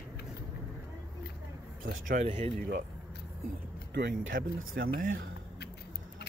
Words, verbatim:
So straight ahead you got green cabinets down there.